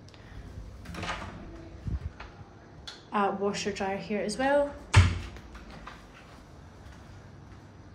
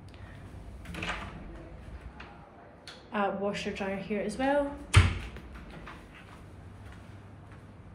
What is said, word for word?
uh, washer dryer here as well.